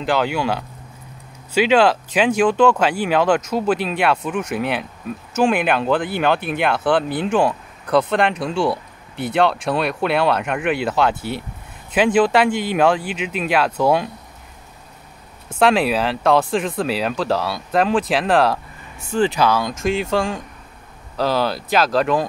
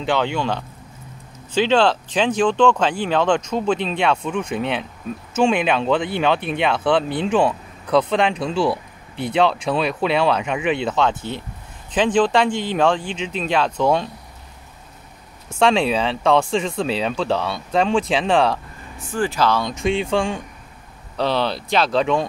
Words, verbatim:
都要用了。随着全球多款疫苗的初步定价浮出水面，中美两国的疫苗定价和民众可负担程度比较成为互联网上热议的话题。全球单剂疫苗的移植定价从三美元到四十四美元不等，在目前的市场吹风呃价格中，